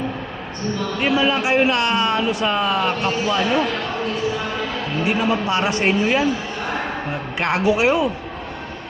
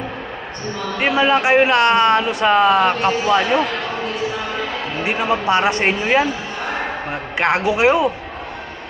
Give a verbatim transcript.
Hindi man lang kayo na ano sa kapwa nyo. Hindi naman para sa inyo yan. Magkago kayo.